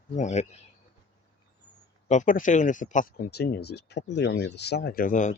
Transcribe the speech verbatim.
Right. Well, I've got a feeling if the path continues, it's probably on the other side, although